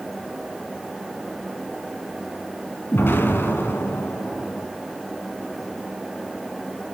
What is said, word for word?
(no speech)